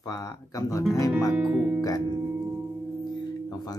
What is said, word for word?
ฟ้ากำหนดให้มาคู่กันลองฟัง